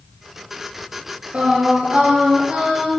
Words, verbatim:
Uh, uh, uh.